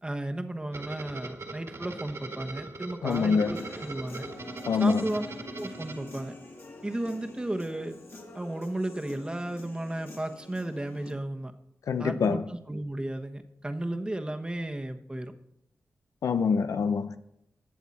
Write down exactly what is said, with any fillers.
அ என்ன பண்ணுவாங்கன்னா, நைட் ஃபுல்லா ஃபோன் பாப்பாங்க. திரும்ப காலையில ஆமாங்க. போய் தூங்குவாங்க. ஆமா. சாப்பிடுவாங்க, திரும்ப ஃபோன் பாப்பாங்க. இது வந்துட்டு ஒரு அவங்க உடம்புல இருக்கிற எல்லா விதமான பார்ட்ஸுமே அது டேமேஜ் ஆகும் தான். ஹார்ட் கண்டிப்பா. மட்டும் சொல்ல முடியாதுங்க. கண்ணுலருந்து எல்லாமே போயிரும். ஆமாங்க, ஆமா.